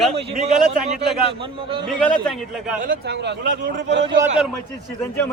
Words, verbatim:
मी गलत सांगितलं का मी गलत सांगितलं का तुला दोन रुपये रोजी वाचाल म्हशी सीझनच्या